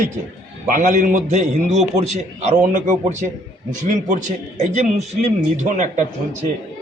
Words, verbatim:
বাঙালির মধ্যে হিন্দুও পড়ছে, আরও অন্য কেউ পড়ছে, মুসলিম পড়ছে। এই যে মুসলিম নিধন একটা চলছে